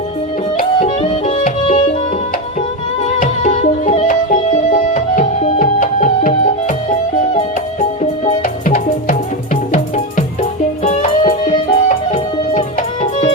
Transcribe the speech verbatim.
(no speech)